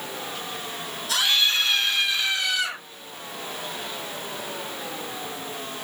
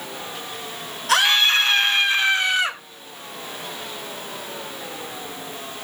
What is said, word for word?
(no speech)